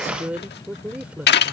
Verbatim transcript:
good with leaf lift.